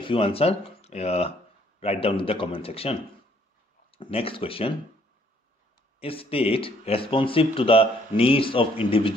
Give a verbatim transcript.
If you answer, uh, write down in the comment section. Next question. A state responsive to the needs of individuals